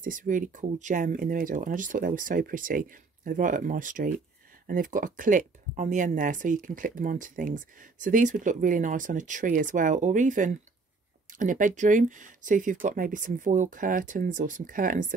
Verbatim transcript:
this really cool gem in the middle, and I just thought they were so pretty. They're right up my street, and they've got a clip on the end there so you can clip them onto things. So these would look really nice on a tree as well, or even in a bedroom. So if you've got maybe some voile curtains or some curtains that